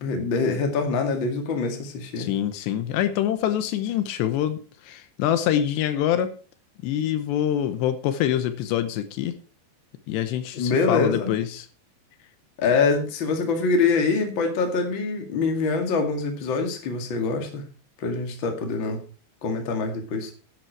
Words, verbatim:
de- retornar, né? Desde o começo assistir. Sim, sim. Ah, então vamos fazer o seguinte, eu vou dar uma saidinha agora e vou, vou conferir os episódios aqui e a gente se fala Beleza. depois. É, se você conferir aí, pode estar até me, me enviando alguns episódios que você gosta, pra gente estar podendo comentar mais depois.